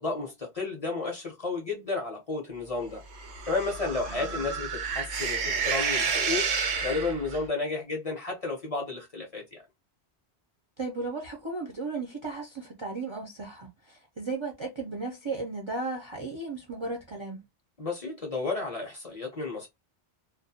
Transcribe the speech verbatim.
ضوء مستقل ده مؤشر قوي جدًا على قوة النظام ده. كمان مثلًا لو حياة الناس بتتحسن وفي احترام للحقوق، غالبًا النظام ده ناجح جدًا حتى لو في بعض الاختلافات يعني. طيب ولو الحكومة بتقول إن في تحسن في التعليم أو الصحة، إزاي بقى أتأكد بنفسي إن ده حقيقي مش مجرد كلام؟ بسيطة، دوري على إحصائيات من مصادر